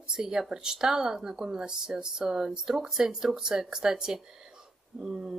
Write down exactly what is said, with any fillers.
Я прочитала, ознакомилась с инструкцией. Инструкция, кстати,